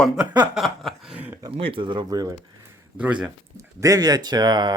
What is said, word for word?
Ми це зробили. Друзі, дев'ять